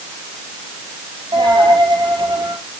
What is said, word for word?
(no speech)